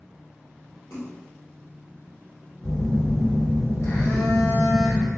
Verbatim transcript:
(no speech)